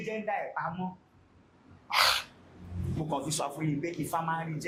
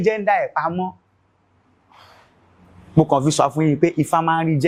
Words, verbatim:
jẹ́ndà ẹ̀ pamọ́ mo kàn fi sọ fún yín pé Ifá máa ń rí jẹ́